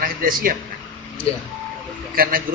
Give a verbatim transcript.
Karena tidak siap kan? Iya. Karena